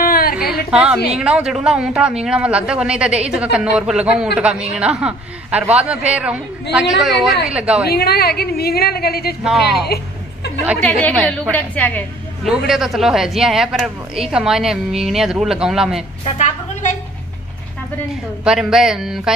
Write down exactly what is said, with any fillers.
हाँ मींगना हूँ जड़ू ना ऊँट मींगना मैं लद्दा को नहीं था इस जगह कन्नौर पर लगाऊं ऊँट का मींगना और बाद में फेर रहूं ताकि कोई और भी लगा हुआ है मींगना आगे मींगना लगा लीजिए लुगड़े देख लो लुगड़े से आगे लुगड़े तो चलो है जिया है पर एक मायने मींगने जरूर लगाऊंला मैं तापर को नहीं भाई तापर नहीं दो पर मैं